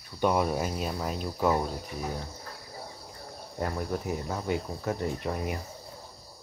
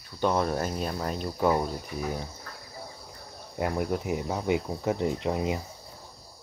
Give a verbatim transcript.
số to rồi anh em ai nhu cầu rồi thì em mới có thể bác về cung cấp để cho anh em.